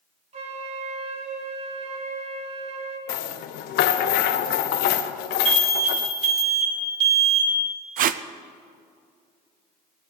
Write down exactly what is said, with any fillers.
(no speech)